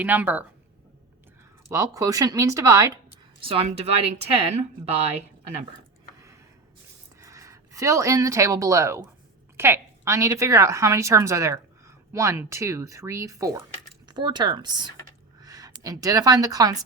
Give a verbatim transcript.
number? Well, quotient means divide, so I'm dividing ten by a number. Fill in the table below. Okay, I need to figure out how many terms are there. One, two, three, four. Four terms. Identify the const